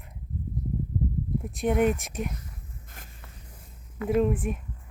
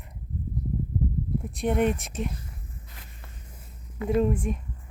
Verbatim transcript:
печерички, друзі.